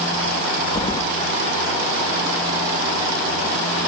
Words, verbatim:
(no speech)